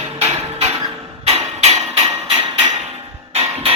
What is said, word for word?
(no speech)